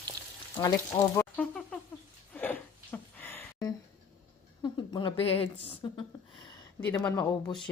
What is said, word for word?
Mga leftover. Mga beds. Hindi naman maubos